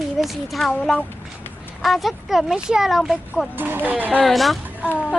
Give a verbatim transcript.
สีเป็นสีเทาลองอ่าถ้าเกิดไม่เชื่อลองไปกดดูเลยเออเนาะ